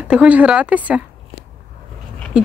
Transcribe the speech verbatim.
Ти хочеш гратися?